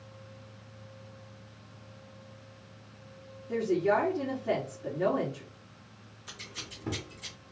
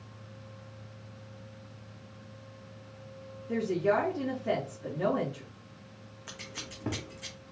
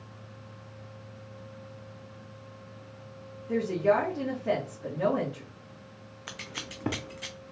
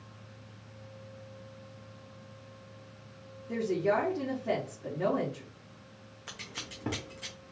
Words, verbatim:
There's a yard and a fence, but no entrance.